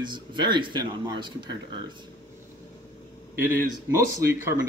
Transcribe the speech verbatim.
is very thin on Mars compared to Earth. It is mostly carbon